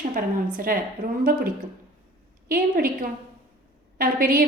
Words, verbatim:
பரமஹம்சரை ரொம்ப பிடிக்கும். ஏன் பிடிக்கும்? அவர் பெரிய